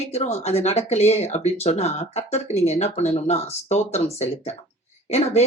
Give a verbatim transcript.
அது நடக்கலையே அப்படின்னு சொன்னா கர்த்தருக்கு நீங்க என்ன பண்ணணும்னா ஸ்தோத்திரம் செலுத்தணும். ஏன்னா